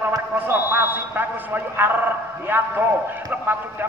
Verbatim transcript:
lawan kosong masih bagus Wahyu Ardianto lepas sudah